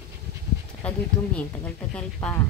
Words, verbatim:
Saka dudumi, tagal-tagal pa.